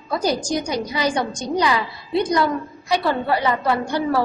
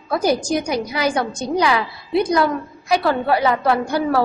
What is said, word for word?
có thể chia thành hai dòng chính là huyết long hay còn gọi là toàn thân màu